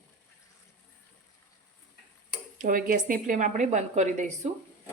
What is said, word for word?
હવે ગેસની ફ્લેમ આપણે બંધ કરી દઈશું।